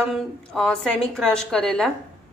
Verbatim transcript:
semi crush કરેલા